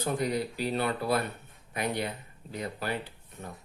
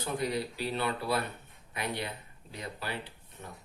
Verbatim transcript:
શું થઈ જાય પી નોટ વન ભાંગ્યા બે પોઈન્ટ નવ.